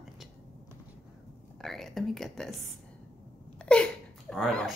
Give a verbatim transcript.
All right, let me get this. All right, I'll